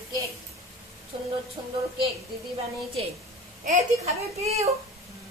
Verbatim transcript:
Cake সুন্দর সুন্দর cake দিদি বানিয়েছে। এই তুই খাবি পিউ?